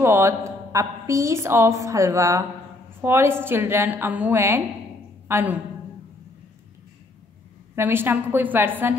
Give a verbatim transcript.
bought a piece of halwa for his children Ammu and Anu. Ramesh नाम का कोई person